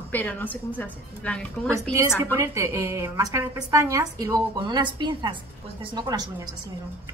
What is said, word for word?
Pero no sé cómo se hace. En plan, es como pues unas pinzas, tienes que ¿no? ponerte eh, máscara de pestañas y luego con unas pinzas, pues no con las uñas, así mismo.